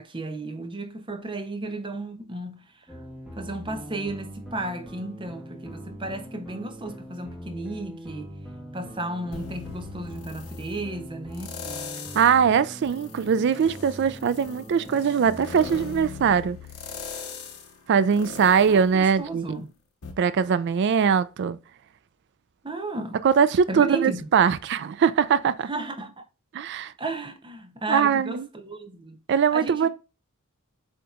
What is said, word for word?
aqui aí. O dia que eu for pra ir, quero dar um, um- fazer um passeio nesse parque, então, porque você parece que é bem gostoso pra fazer um piquenique, passar um tempo gostoso junto à natureza, né? Ah, é sim. Inclusive as pessoas fazem muitas coisas lá, até festa de aniversário. Fazem ensaio, Que né, de gostoso. pré-casamento. Ah, Acontece de é tudo nesse bonito. parque. Ai, que Ah, gostoso. ele é A muito gente bonito.